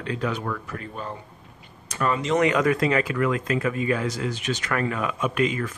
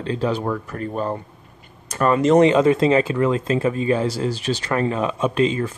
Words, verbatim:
it does work pretty well. Um, the only other thing I could really think of, you guys, is just trying to update your